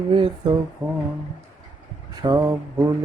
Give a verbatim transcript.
তখন সব ভুলে